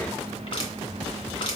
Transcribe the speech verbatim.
(no speech)